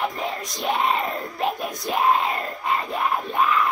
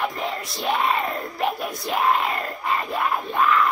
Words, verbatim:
There's you, there's you, and